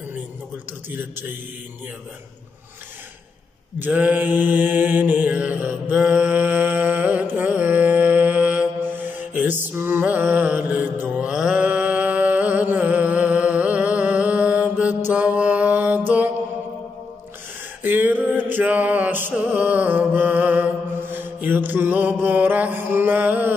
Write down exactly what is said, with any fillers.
امين. نقول ترتيلة جايين يا بان، جايين يا بانا اسمع لدعانا بتواضع، يرجع شباب يطلب رحمة